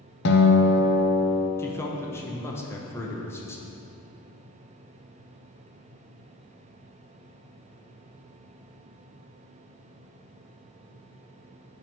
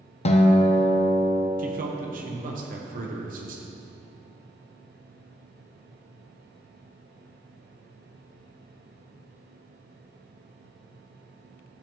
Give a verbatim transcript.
She felt that she must have further assistance.